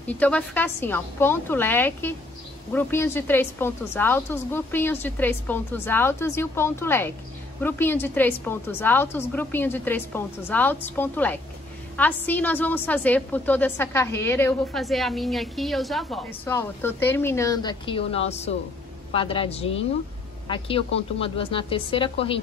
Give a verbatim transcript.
Então vai ficar assim, ó, ponto leque, grupinhos de três pontos altos, grupinhos de três pontos altos e o ponto leque. Grupinho de três pontos altos, grupinho de três pontos altos, ponto leque. Assim nós vamos fazer por toda essa carreira. Eu vou fazer a minha aqui e eu já volto. Pessoal, eu tô terminando aqui o nosso quadradinho. Aqui eu conto uma, duas, na terceira correntinha